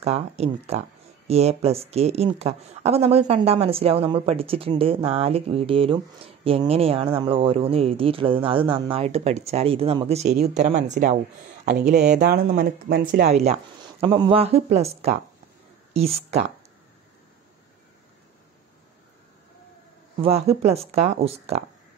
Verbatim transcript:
ക ഇൻക, A plus K ഇൻക. അപ്പോൾ നമുക്ക് കണ്ടാൽ മനസ്സിലാവും നമ്മൾ പഠിച്ചിട്ടുണ്ട് നാല് വീഡിയോയിലും എങ്ങനെയാണ് നമ്മൾ ഓരോന്നും എഴുതിയിട്ടുള്ളത്. അത് നന്നായിട്ട് പഠിച്ചാൽ ഇത് നമുക്ക് ശരി ഉത്തരം മനസ്സിലാവും, അല്ലെങ്കിൽ ഏതാണെന്ന് മന മനസ്സിലാവില്ല. അപ്പം വഹ് പ്ലസ് ക ഇസ്ക, വഹ് പ്ലസ് ക ഉസ്ക,